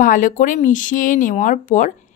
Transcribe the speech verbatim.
ভালো করে মিশিয়ে নেওয়ার পর